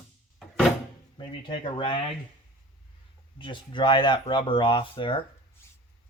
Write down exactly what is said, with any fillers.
Maybe take a rag, just dry that rubber off there.